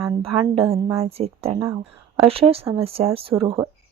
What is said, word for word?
भांडण, मानसिक तणाव अशा समस्या सुरू होत.